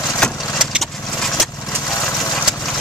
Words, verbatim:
(no speech)